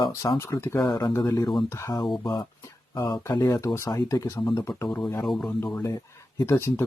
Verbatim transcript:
ಸಾಂಸ್ಕೃತಿಕ ರಂಗದಲ್ಲಿರುವಂತಹ ಒಬ್ಬ ಕಲೆ ಅಥವಾ ಸಾಹಿತ್ಯಕ್ಕೆ ಸಂಬಂಧಪಟ್ಟವರು ಯಾರೋ ಒಬ್ರು ಒಂದು ಒಳ್ಳೆ ಹಿತಚಿಂತಕ